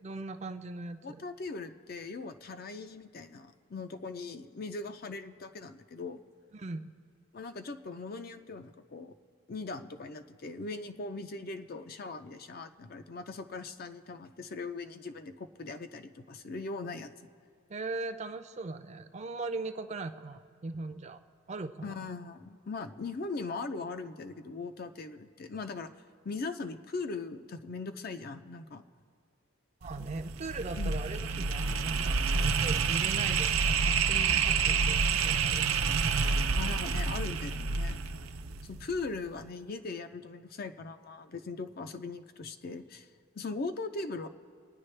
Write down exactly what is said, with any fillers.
どんな感じのやウォータつ？ーテーブルって、要はたらいみたいなのとこに水が張れるだけなんだけど、うん。まあ、なんかちょっと物によってはなんかこう、に段とかになってて、上にこう水入れるとシャワーみたいにシャーって流れて、またそこから下に溜まって、それを上に自分でコップであげたりとかするようなやつ。えー、楽しそうだね。あんまり見かけないかな。日本じゃ。あるかうな。ん。まあ、日本にもあるはあるみたいだけど、ウォーターテーブルって。まあだから、水遊び、プールだとめんどくさいじゃん。なんか、まあね、プールだったらあれだしね。なんか、空気入れないでさ、勝手に入ってってやったりとか。まあなんかね、あるけどね。そう、プールはね、家でやるとめんどくさいから、まあ別にどっか遊びに行くとして、そのウォーターテーブルは